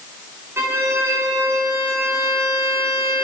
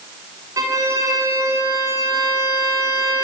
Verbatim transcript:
(no speech)